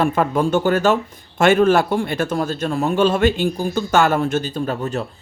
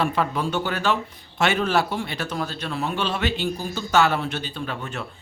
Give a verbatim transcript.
কানফাট বন্ধ করে দাও, খয়রুল লাকুম, এটা তোমাদের জন্য মঙ্গল হবে, ইন কুনতুম তাআলামুন, যদি তোমরা বুঝো।